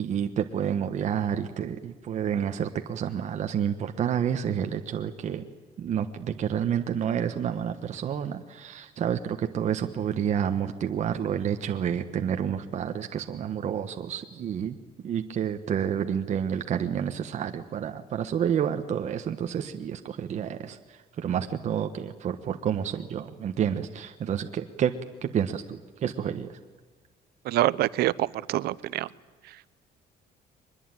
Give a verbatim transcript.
y te pueden odiar y te y pueden hacerte cosas malas, sin importar a veces el hecho de que, no, de que realmente no eres una mala persona. ¿Sabes? Creo que todo eso podría amortiguarlo el hecho de tener unos padres que son amorosos y, y que te brinden el cariño necesario para, para sobrellevar todo eso. Entonces sí, escogería eso. Pero más que todo que por, por cómo soy yo, ¿me entiendes? Entonces, ¿qué, qué, qué piensas tú? ¿Qué escogerías? Pues la verdad que yo comparto tu opinión.